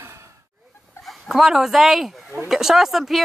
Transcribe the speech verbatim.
Come on, Jose. Get, show us some pure.